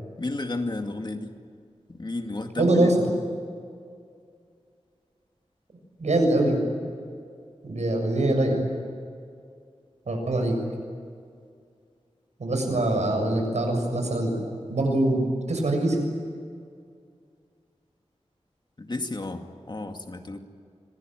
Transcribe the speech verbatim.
مين اللي غنى الأغنية دي؟ مين وقتها؟ محمد ناصر جامد أوي، بأغنية رايقة. حرام عليك. وبسمع أقول لك، تعرف مثلا برضو تسمع ليجيسي؟ ليسي، اه اه سمعت له.